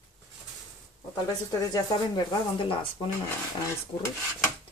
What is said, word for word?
O tal vez ustedes ya saben, ¿verdad?, dónde las ponen a, a escurrir.